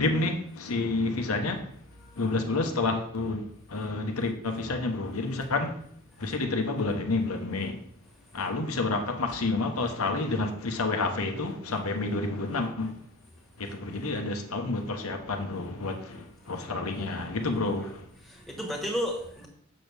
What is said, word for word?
Dim nih si visanya dua belas bulan setelah tuh uh, diterima visanya bro. Jadi misalkan biasanya diterima bulan ini, bulan Mei. Nah, lu bisa berangkat maksimal ke Australia dengan visa W H V itu sampai Mei dua ribu dua puluh enam. Gitu bro. Jadi ada setahun buat persiapan bro, buat Australia gitu bro. Itu berarti lu